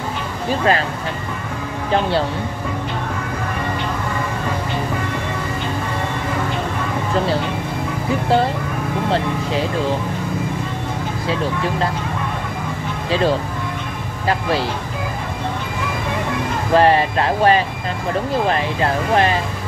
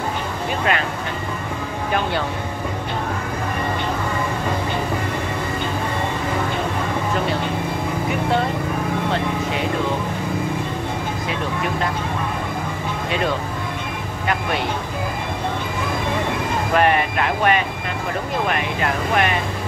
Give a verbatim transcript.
biết rằng trong những trong những kiếp tới của mình sẽ được sẽ được chứng đắc, sẽ được các vị và trải qua, và đúng như vậy, trải qua